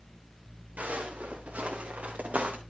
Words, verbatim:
(no speech)